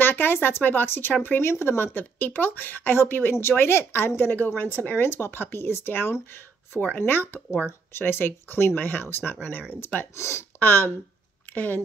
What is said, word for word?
that, guys, that's my BoxyCharm Premium for the month of April. I hope you enjoyed it. I'm going to go run some errands while Puppy is down for a nap, or should I say clean my house, not run errands. But, um, and